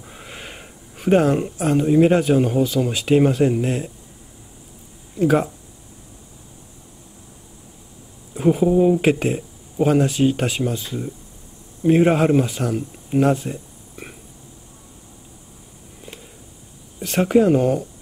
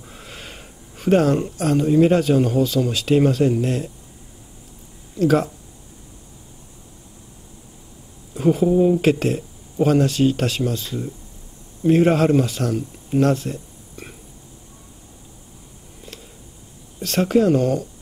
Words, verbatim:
普段あの夢ラジオの放送もしていませんねが、訃報を受けてお話しいたします。三浦春馬さん、なぜ？昨夜の